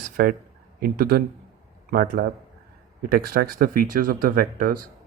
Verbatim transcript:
fed into the MATLAB. It extracts the features of the vectors